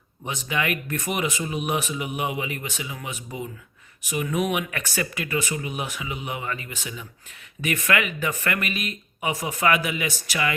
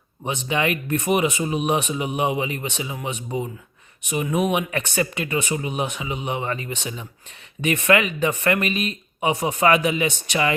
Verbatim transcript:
was died before Rasulullah sallallahu alaihi wasallam was born. So no one accepted Rasulullah sallallahu alaihi wasallam. They felt the family of a fatherless child